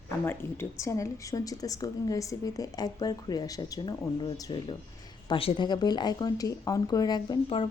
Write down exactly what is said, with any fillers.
আমার YouTube channel Sanchita's cooking রেসিপিতে একবার ঘুরে আসার জন্য অনুরোধ রইল। পাশে থাকা বেল আইকনটি অন করে রাখবেন